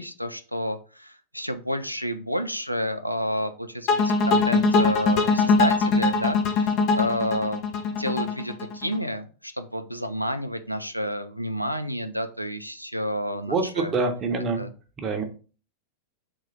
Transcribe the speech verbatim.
есть то, что всё больше и больше, а, получается, представляется рекомендатели, да, а, делают видео такими, чтобы вот заманивать наше внимание, да, то есть, а, Вот вот, наше да, именно, какое-то да, им